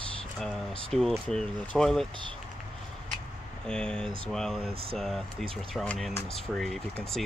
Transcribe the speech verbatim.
uh, stool for the toilet, as well as uh, these were thrown in as free. If you can see